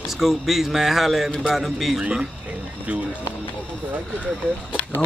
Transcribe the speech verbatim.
Scoop beats, man. Holla at me about them beats, bro. Do it.